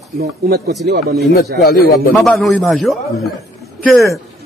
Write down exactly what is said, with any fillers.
Non, on met continuer à bonne image. On met pour aller ou à bonne image. Que